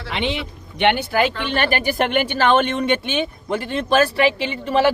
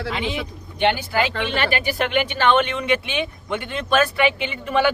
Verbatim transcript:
आणि ज्यांनी स्ट्राईक केली ना त्यांची सगळ्यांची नावं लिहून घेतली. बोलते तुम्ही परत स्ट्राईक केली तर तुम्हाला